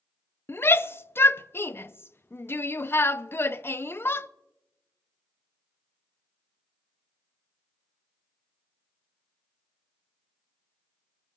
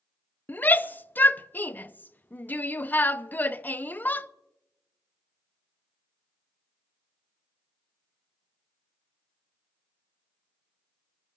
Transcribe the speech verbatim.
Mister Penis, do you have good aim?